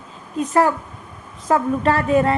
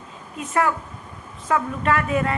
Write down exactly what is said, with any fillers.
कि सब सब लुटा दे रहे हैं।